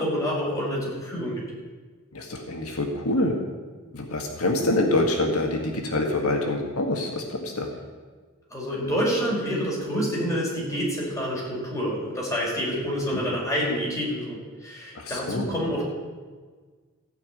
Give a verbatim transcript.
Formulare online zur Verfügung gibt. Das ist doch eigentlich voll cool. Was bremst denn in Deutschland da die digitale Verwaltung aus? Was bremst da? Also in Deutschland wäre das größte Hindernis die dezentrale Struktur. Das heißt, jedes Bundesland hat eine eigene I T-Lösung. Ach Dazu so. kommen noch